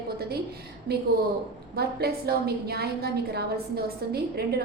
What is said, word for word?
అయిపోతుంది. మీకు వర్క్ ప్లేస్లో మీకు న్యాయంగా మీకు రావాల్సింది వస్తుంది. రెండు